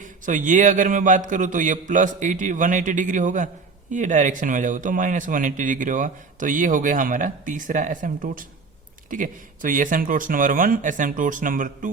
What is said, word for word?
सो ये अगर मैं बात करूँ तो ये plus eighty one eighty degree होगा, ये डायरेक्शन में जाऊँ तो माइनस वन एटी डिग्री होगा। तो ये हो गया हमारा तीसरा एसिम्पटोट्स। ठीक है, तो ये एसिम्पटोट्स नंबर वन, एसिम्पटोट्स नंबर टू